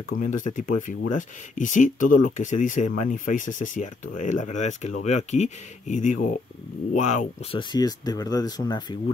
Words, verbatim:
recomiendo este tipo de figuras. Y sí, todo lo que se dice de Man-E-Faces es cierto, ¿eh? La verdad es que lo veo aquí y digo, wow, o sea, sí es, de verdad es una figura